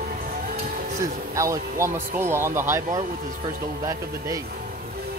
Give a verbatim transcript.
This is Alec Lamascola on the high bar with his first double back of the day.